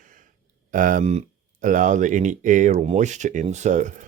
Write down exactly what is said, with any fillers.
um, allow the, any air or moisture in. So